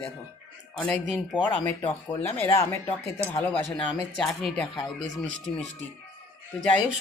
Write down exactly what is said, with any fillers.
দেখো অনেক দিন পর আমের টক করলাম। এরা আমের টক খেতে ভালোবাসে না, আমের চাটনিটা খায় বেশ মিষ্টি মিষ্টি। তো যাই হোক